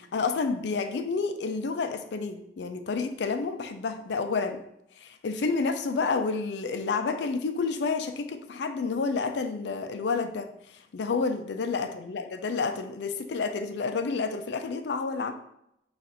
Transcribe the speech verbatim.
انا اصلا بيعجبني اللغه الاسبانيه، يعني طريقه كلامهم بحبها، ده اولا. الفيلم نفسه بقى واللعبكه اللي فيه كل شويه يشككك في حد ان هو اللي قتل الولد ده، ده هو ال- ده, ده اللي قتله، لا ده ده اللي قتله، ده الست اللي قتلته، لا الراجل اللي قتله، في الاخر يطلع هو اللي عمل.